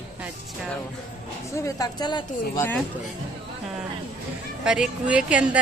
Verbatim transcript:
अच्छा, सुबह तक चला तू। हाँ, पर एक कुएं के अंदर